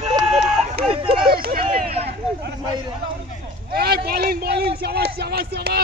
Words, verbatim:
bowling bowling शाबाश शाबाश शाबाश